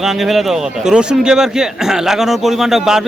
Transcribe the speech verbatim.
গাঙ্গে ফেলে দেওয়া কথা। তো রসুন কি এবার কি লাগানোর পরিমাণটা বাড়বে